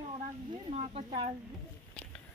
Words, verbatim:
রাখবে, নৌকা চাষ